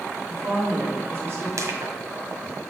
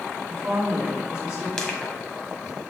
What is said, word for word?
And finally, as we speak